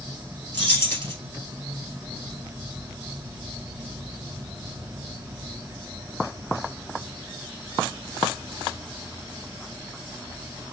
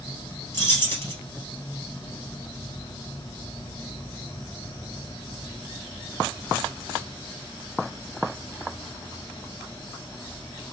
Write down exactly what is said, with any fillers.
(no speech)